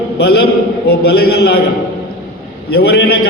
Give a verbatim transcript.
బలం ఓ బలగంలాగా ఎవరైనా